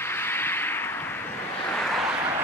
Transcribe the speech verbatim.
(no speech)